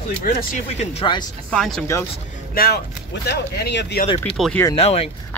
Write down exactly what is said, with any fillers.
We're gonna see if we can try find some ghosts. Now, without any of the other people here knowing,